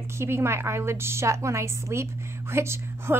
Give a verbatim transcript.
keeping my eyelids shut when I sleep, which